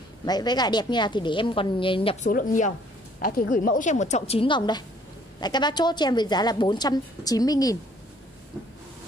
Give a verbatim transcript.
Đấy, với cả đẹp như là thì để em còn nhập số lượng nhiều. Đấy, thì gửi mẫu cho em một chậu chín ngồng đây. Đấy, các bác chốt cho em với giá là bốn trăm chín mươi nghìn.